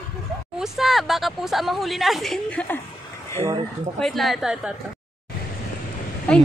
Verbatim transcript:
Pusa! Baka pusa mahuli natin. Wait lang, ito, ito, ito.